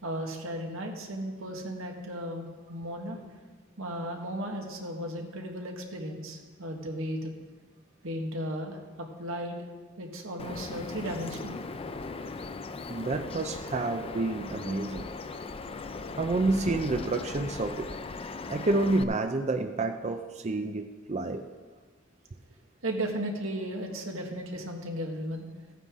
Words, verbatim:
Uh, Starry Nights in person at uh, Mona. Uh, MoMA is, uh, was an incredible experience. Uh, the way the paint uh, applied, it's almost uh, three dimensional. That must have been amazing. I've only seen reproductions of it. I can only imagine the impact of seeing it live. It definitely, it's uh, definitely something everyone